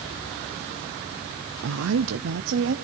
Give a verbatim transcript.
I did not say anything.